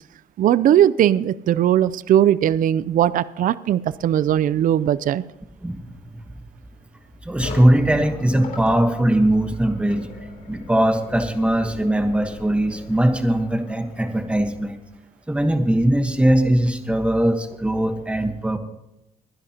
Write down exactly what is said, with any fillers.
What do you think is the role of storytelling? What attracting customers on your low budget? So storytelling is a powerful emotional bridge because customers remember stories much longer than advertisements. So when a business shares its struggles, growth, and purpose,